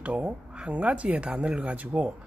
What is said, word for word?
또 한 가지의 단어를 가지고